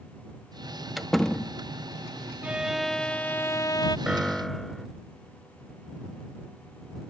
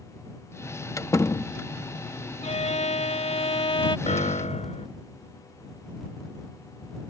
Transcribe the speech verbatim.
(no speech)